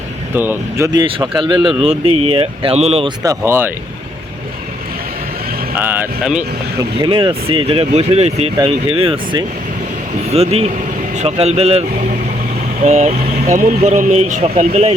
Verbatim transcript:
তো যদি এই সকালবেলা রোদে এমন অবস্থা হয় আর আমি ঘেমে যাচ্ছি, এই জায়গায় বসে রয়েছি, তা আমি ঘেমে যাচ্ছি। যদি সকালবেলার এমন গরম এই সকালবেলায়